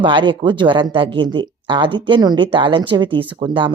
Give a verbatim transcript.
భార్యకు జ్వరం తగ్గింది. ఆదిత్య నుండి తాళం చెవి తీసుకుందాం